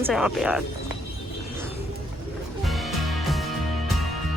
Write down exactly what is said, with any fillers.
Saya lihat.